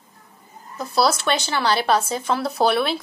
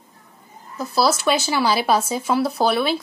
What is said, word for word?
तो first question हमारे पास है, फ्रॉम द फॉलोइंग